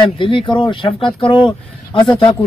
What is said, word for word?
दिली करो, शफकत करो। अस